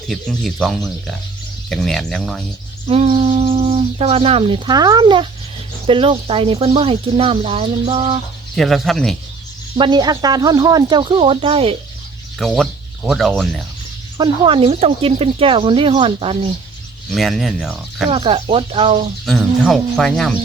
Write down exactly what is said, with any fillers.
ทิศบางทีสองมือก็จังแหนนยังน้อยอืมแต่ว่าน้ำนี่ถามเนี่ยเป็นโรคไตนี่เพิ่นบ่ให้กินน้ำหลายมันบ่เที่ยวละซ้ำนี่บัดนี้อาการฮ้อนๆเจ้าคืออดได้ก็อดอดเอาเนี่ยฮ้อนๆนี่มันต้องกินเป็นแก้วมันที่ฮ้อนปานนี้แม่นเนี่ยเนาะคือว่าก็อดเอาเออเฮาพยายาม